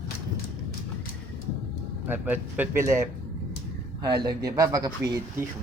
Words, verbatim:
เปิดเปิดไปเลยพายเรื่องเดียวบ้าปากกาปีที่